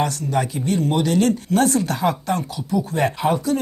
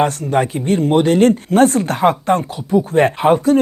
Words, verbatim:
aslındaki bir modelin nasıl da halktan kopuk ve halkın